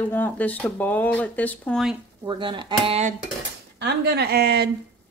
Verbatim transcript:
We want this to boil at this point. We're going to add, I'm going to add